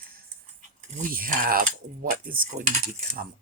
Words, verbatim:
we have what is going to become